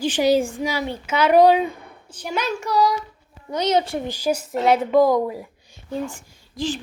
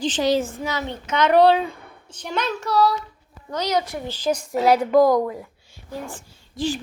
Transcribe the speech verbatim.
Dzisiaj jest z nami Karol. Siemanko. No i oczywiście Stylet Bowl. Więc dziś